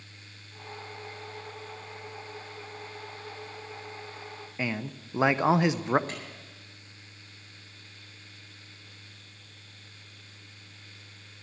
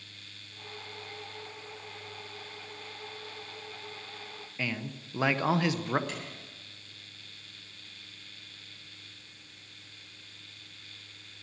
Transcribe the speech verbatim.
And, like all his bro-